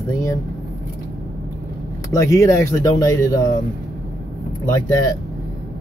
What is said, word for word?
then. Like he had actually donated um, like that